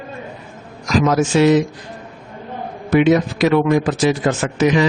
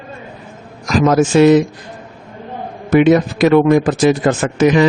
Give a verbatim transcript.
हमारे से पीडीएफ के रूप में परचेज कर सकते हैं।